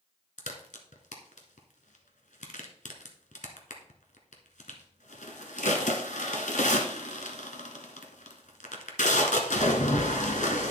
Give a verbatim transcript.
(no speech)